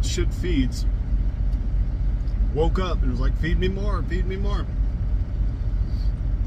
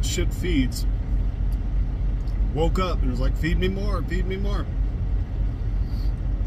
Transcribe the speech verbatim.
shit feeds. Woke up and was like, feed me more, feed me more.